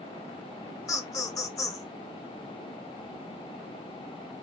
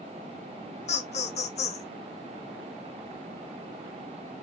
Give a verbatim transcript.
(no speech)